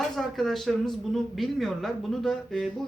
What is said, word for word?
Bazı arkadaşlarımız bunu bilmiyorlar. Bunu da e, bu